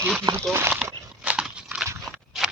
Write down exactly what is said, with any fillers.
YouTube ko.